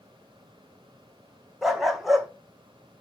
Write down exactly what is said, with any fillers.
(no speech)